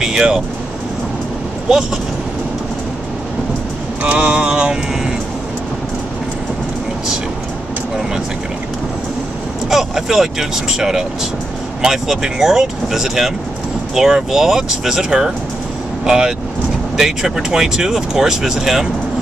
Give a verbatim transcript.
B L. What? Um, let's see. What am I thinking of? Oh, I feel like doing some shout-outs. My Flipping World, visit him. Laura Vlogs, visit her. Uh, Day Tripper twenty-two, of course, visit him.